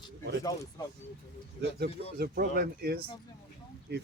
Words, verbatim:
The, the, the problem is if